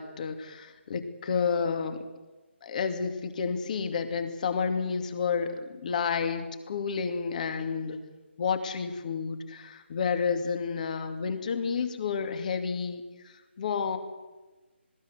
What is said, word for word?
uh, like uh, as if we can see that when summer meals were light, cooling, and watery food, whereas in uh, winter meals were heavy, warm.